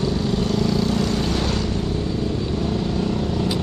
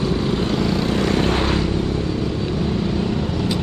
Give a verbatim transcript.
(no speech)